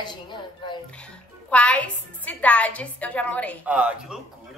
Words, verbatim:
Vai. Quais cidades eu já morei? Ah, que loucura.